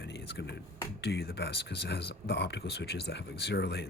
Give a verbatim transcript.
It's going to do you the best because it has the optical switches that have like zero latency.